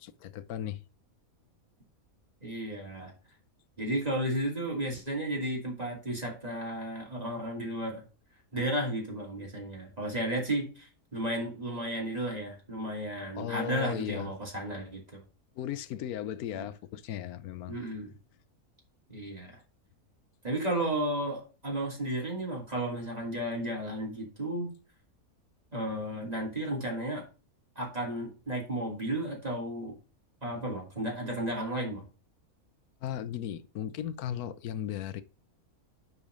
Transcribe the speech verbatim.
catatan nih. Iya. Jadi kalau di situ tuh biasanya jadi tempat wisata orang-orang di luar daerah gitu Bang biasanya. Kalau saya lihat sih lumayan lumayan itulah ya, lumayan ada lah Oh gitu yang iya, mau ke sana gitu. turis gitu ya berarti ya fokusnya ya memang. Hmm, iya. Tapi kalau abang sendiri nih Bang, kalau misalkan jalan-jalan gitu, eh, nanti rencananya akan naik mobil atau apa Bang? Kenda- ada kendaraan lain Bang? Ah, gini, mungkin kalau yang dari